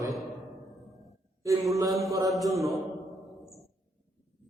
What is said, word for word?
এই মূল্যায়ন করার জন্য